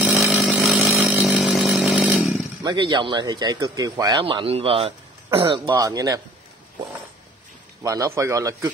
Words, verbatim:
Mấy cái dòng này thì chạy cực kỳ khỏe mạnh và bền nha nè, và nó phải gọi là cực